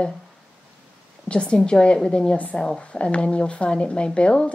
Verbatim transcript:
just enjoy it within yourself, and then you'll find it may build.